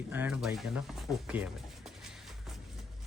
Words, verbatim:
ਐਨ ਬਾਈ ਕਹਿੰਦਾ ਓਕੇ ਹੈ ਬਾਈ।